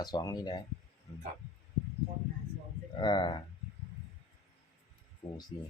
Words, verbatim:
สองนี่นะครับอ่ากูสี่